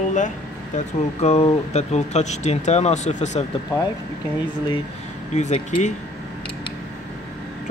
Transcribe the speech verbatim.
that will go that will touch the internal surface of the pipe. You can easily use a key